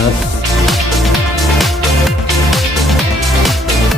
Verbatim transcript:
ครับ